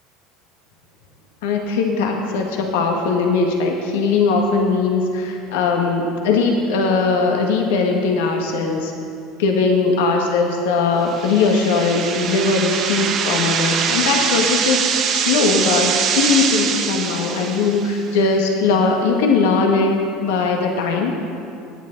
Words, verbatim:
I think that's such a powerful image. Like healing often means um, re, uh, reparenting ourselves, giving ourselves the reassurance to never retreat from others. And that process is slow but meaningful somehow. And you just learn, you can learn it by the time.